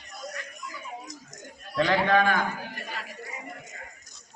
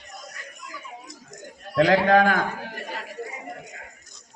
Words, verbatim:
Telangana